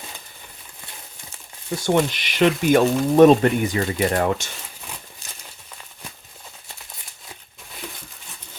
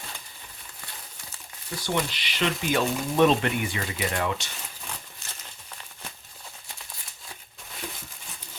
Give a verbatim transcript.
This one should be a little bit easier to get out.